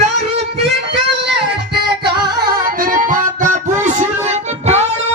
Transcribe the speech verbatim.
दारू पी के लेटे गादर पाता भूषण